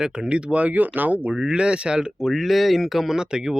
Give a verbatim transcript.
ಖಂಡಿತವಾಗಿಯೂ ನಾವು ಒಳ್ಳೆ ಸ್ಯಾಲ್ರಿ ಒಳ್ಳೆ ಇನ್ಕಮನ್ನು ತೆಗಿಬೋದು.